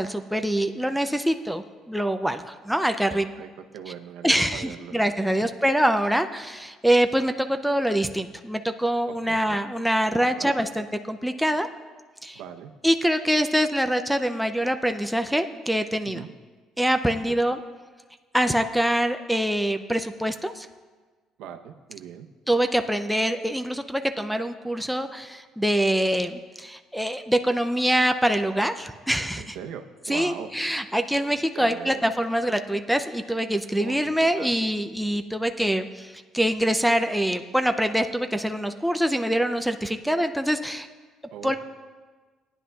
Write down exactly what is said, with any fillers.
al súper y lo necesito, lo guardo, ¿no? Al carrito. Perfecto, qué bueno, me alegra saberlo. Gracias a Dios, pero ahora, eh, pues me tocó todo lo distinto. Me tocó Okey. una una racha bastante complicada Vale. y creo que esta es la racha de mayor aprendizaje que he tenido. Ujú. He aprendido a sacar, eh, presupuestos. Vale, muy bien. Tuve que aprender, e incluso tuve que tomar un curso de, eh, de economía para el hogar. ¿En serio? Sí, Guau. aquí en México hay plataformas gratuitas y tuve que Oh, inscribirme súper. y y tuve que que ingresar, eh, bueno, aprender, tuve que hacer unos cursos y me dieron un certificado. Entonces, por Oh.